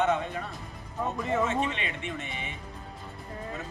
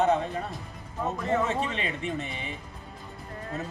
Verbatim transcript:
ਆਵੇ ਜਾਣਾ ਉਹ ਬੜੀ ਉਹ ਕੀ ਲੇਟਦੀ ਹੁਣੇ